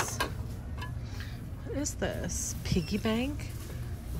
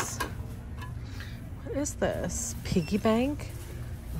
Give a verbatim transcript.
this? What is this? Piggy bank?